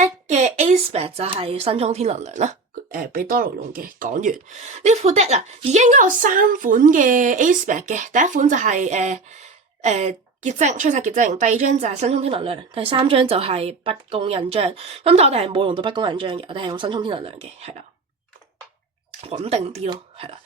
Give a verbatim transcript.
嘅 A-Spec 就係新沖天能量啦，誒俾多勞用嘅。講完呢副 deck 啊，而家應該有三款嘅 A-Spec 嘅，第一款就係誒誒結晶吹殺結晶，第二張就係新沖天能量，第三張就係不公印章。咁但係我哋係冇用到不公印章嘅，我哋係用新沖天能量嘅，係啦，穩定啲咯，係啦。